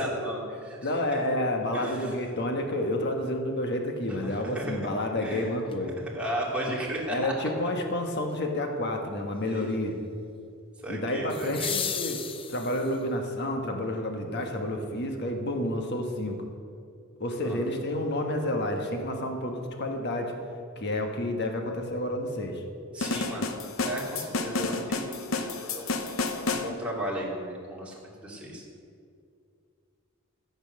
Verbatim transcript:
Não, é, é balada do gay tônica, eu, eu traduzindo do meu jeito aqui, mas é algo assim, balada gay é uma coisa. Ah, pode crer. É tipo uma expansão do G T A quatro, né? Uma melhoria. E daí pra frente a gente trabalhou iluminação, trabalhou jogabilidade, trabalhou física e bum, lançou o cinco. Ou seja, eles têm um nome a zelar, eles têm que lançar um produto de qualidade, que é o que deve acontecer agora no seis. Sim, mano. É, com certeza. Tem um bom trabalho aí com o lançamento do seis.